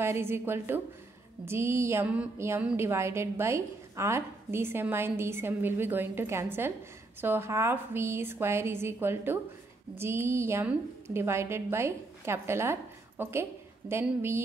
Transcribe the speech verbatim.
square is equal to G M M divided by R. This M and this M will be going to cancel. So half V square is equal to G M divided by capital R. Okay. Then V